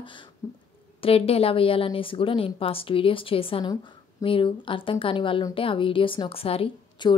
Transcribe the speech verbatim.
Thread ఎలా వేయాలనేసి కూడా నేను పాస్ట్ వీడియోస్ చేశాను. మీరు అర్థం కాని వాళ్ళు ఉంటే ఆ వీడియోస్ని ఒకసారి